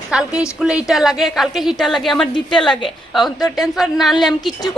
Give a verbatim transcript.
কালকে স্কুলে ইটা লাগে, কালকে হিটা লাগে, আমার দিতে লাগে। এখন তো ট্রান্সফার না আনলে আমি কিচ্ছু